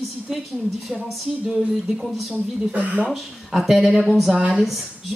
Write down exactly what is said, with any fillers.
qui nous différencie de, des conditions de vie des femmes blanches. A Télia Gonzalez